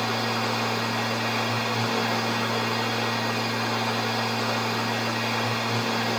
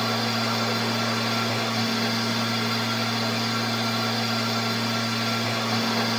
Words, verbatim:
(no speech)